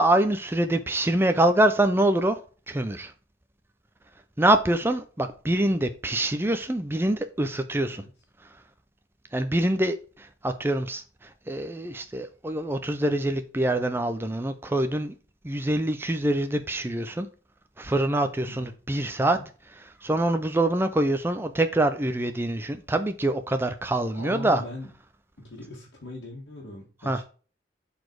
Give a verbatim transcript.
aynı sürede pişirmeye kalkarsan ne olur o? Kömür. Ne yapıyorsun? Bak birinde pişiriyorsun, birinde ısıtıyorsun. Yani birinde atıyorum e, işte otuz derecelik bir yerden aldın onu, koydun yüz elli iki yüz derecede pişiriyorsun. Fırına atıyorsun bir saat. Sonra onu buzdolabına koyuyorsun. O tekrar ürüyediğini düşün. Tabii ki o kadar kalmıyor Aa, da. Ben ısıtmayı demiyorum. Ha.